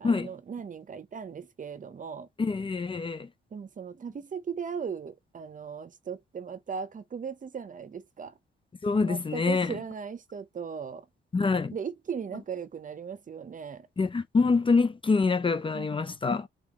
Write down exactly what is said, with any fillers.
あの、はい、何人かいたんですけれども、ええでもその旅先で会うあの人ってまた格別じゃないですか。そうです全く知らね。ない人と、はい。で、一気に仲良くなりますよね。で、本当に一気に仲良くなりました。